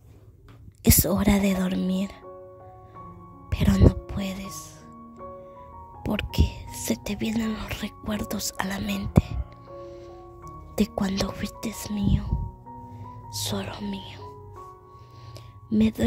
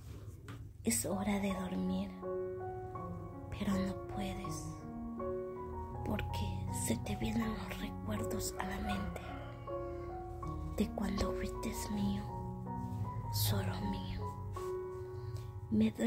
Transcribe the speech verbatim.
Es hora de dormir, pero no puedes, porque se te vienen los recuerdos a la mente de cuando fuiste mío, solo mío. Me doy